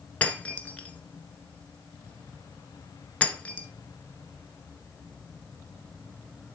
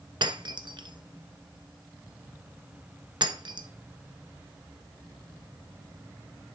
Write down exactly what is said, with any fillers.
(no speech)